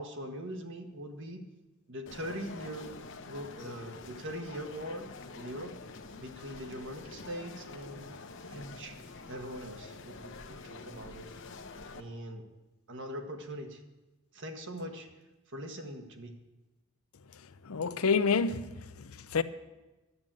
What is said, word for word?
also amuse me would be the thirty year uh, the thirty year war in Europe between the Germanic states and everyone else. And another opportunity. Thanks so much for listening to me. Okay, man. Thank